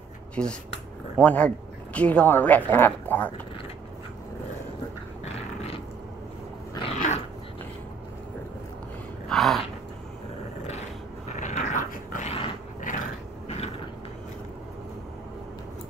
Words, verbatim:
She's one her. She's gonna rip him apart. Ah.